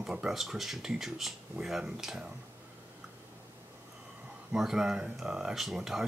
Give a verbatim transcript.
of our best Christian teachers we had in the town. Mark and I uh, actually went to high